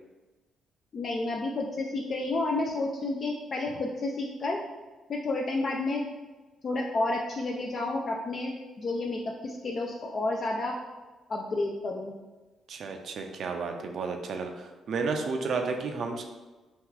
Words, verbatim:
नहीं, मैं अभी खुद से सीख रही हूँ और मैं सोच रही हूँ कि पहले खुद से सीख कर फिर थोड़े टाइम बाद में थोड़े और अच्छी लगे जाऊं और अपने जो ये मेकअप की स्किल है उसको और ज्यादा अपग्रेड करूं। अच्छा अच्छा, क्या बात है, बहुत अच्छा लगा। मैं ना सोच रहा था कि हम